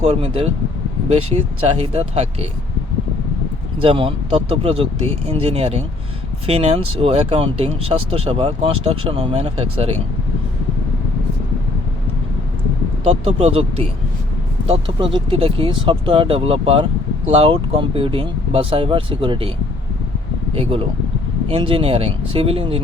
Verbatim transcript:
কর্মীদের বেশি চাহিদা থাকে, যেমন তথ্য প্রযুক্তি, ইঞ্জিনিয়ারিং, ফিন্যান্স ও অ্যাকাউন্টিং, স্বাস্থ্যসেবা, কনস্ট্রাকশন ও ম্যানুফ্যাকচারিং। তথ্য প্রযুক্তি তথ্য প্রযুক্তিটা কি? সফটওয়্যার ডেভেলপার, ক্লাউড কম্পিউটিং বা সাইবার সিকিউরিটি এগুলো। Engineering, civil engineering